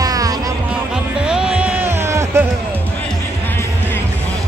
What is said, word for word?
นำออกกันเด้อ